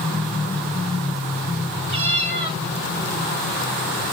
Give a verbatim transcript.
(no speech)